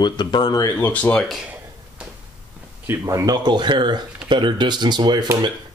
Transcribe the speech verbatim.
what the burn rate looks like. Keep my knuckle hair a better distance away from it.